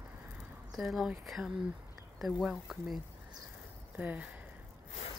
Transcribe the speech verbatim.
They're like, um, they're welcoming. They're